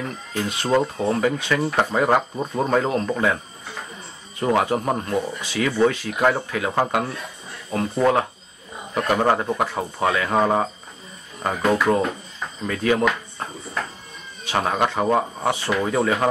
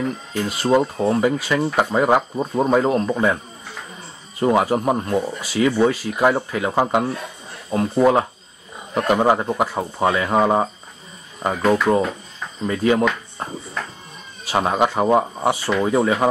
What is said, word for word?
in sual thom beng cheng tak mai rak tur tur mai lo om bok nen chunga chon man mo si buai si kai lok thelo khang kan om kuala ka camera te poka thau pha le hala GoPro media mode chana ka thawa a soi deuh le hala